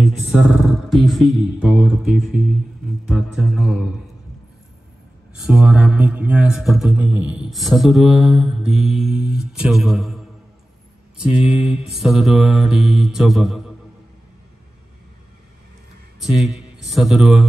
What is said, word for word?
Mixer T V, power T V empat channel. Suara mic-nya seperti ini. Satu dua dicoba. Cek satu dua dicoba. Cek satu dua.